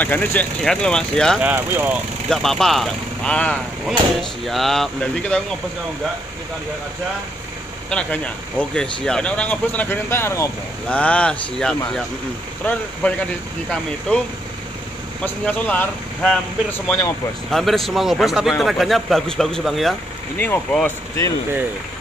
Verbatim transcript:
Agaknya cek lihat loh mas. Ya. Ya, aku yo nggak apa-apa. Ah, oke, siap. Jadi kita ngobos kalau enggak, kita lihat aja tenaganya. Oke, siap. Karena orang ngobos tenaganya entar ngopo. Lah, siap, Cuma. siap. Mm -mm. Terus kebanyakan di, di kami itu mesinnya solar hampir semuanya ngobos. Hampir semua ngobos, hampir tapi tenaganya bagus-bagus bang ya. Ini ngobos kecil. Oke.